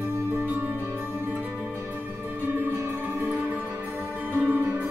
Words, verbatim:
(no speech)